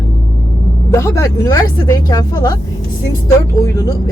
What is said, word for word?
daha ben üniversitedeyken falan Sims dört oyununu